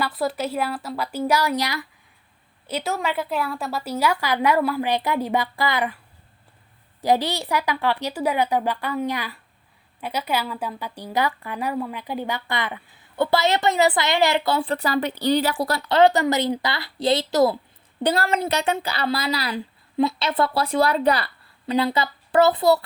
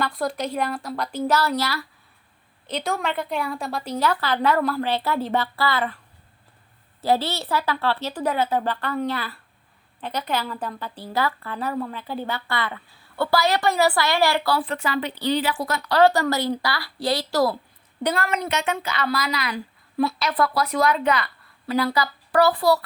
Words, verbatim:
maksud kehilangan tempat tinggalnya, itu mereka kehilangan tempat tinggal karena rumah mereka dibakar. Jadi saya tangkapnya itu dari latar belakangnya. Mereka kehilangan tempat tinggal karena rumah mereka dibakar. Upaya penyelesaian dari konflik sempit ini dilakukan oleh pemerintah, yaitu dengan meningkatkan keamanan, mengevakuasi warga, menangkap provokasi